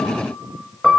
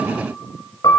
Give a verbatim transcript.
(no speech)